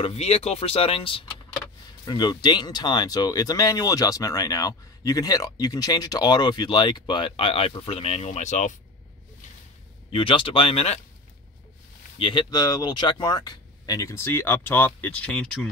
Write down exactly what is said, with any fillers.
Go to vehicle for settings. We're gonna go date and time. So it's a manual adjustment right now. You can hit, you can change it to auto if you'd like, but I, I prefer the manual myself. You adjust it by a minute. You hit the little check mark, and you can see up top it's changed to